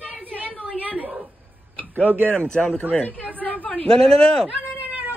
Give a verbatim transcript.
handling Emmett. Go get him. Tell him to come here. No, no, no, no.